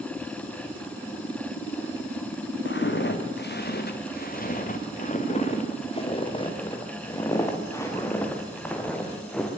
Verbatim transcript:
(no speech)